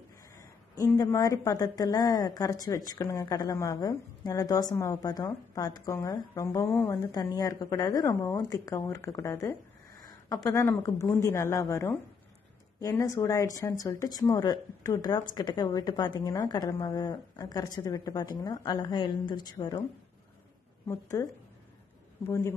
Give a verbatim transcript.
இந்த மாதிரி பதத்தில் கரைச்சி வச்சுக்கணுங்க கடலை மாவு. நல்லா தோசை மாவு பதம் பார்த்துக்கோங்க. ரொம்பவும் வந்து தண்ணியாக இருக்கக்கூடாது, ரொம்பவும் திக்காகவும் இருக்கக்கூடாது. அப்போ தான் நமக்கு பூந்தி நல்லா வரும். எண்ணெய் சூடாயிடுச்சான்னு சொல்லிட்டு சும்மா ஒரு டூ ட்ராப்ஸ் கிட்டக்க விட்டு பார்த்தீங்கன்னா கடலை மாவு கரைச்சது விட்டு பார்த்தீங்கன்னா அழகாக எழுந்திரிச்சு வரும் முத்து பூந்தி.